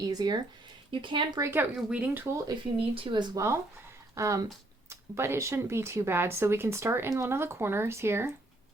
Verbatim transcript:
easier. You can break out your weeding tool if you need to as well, um, but it shouldn't be too bad. So we can start in one of the corners here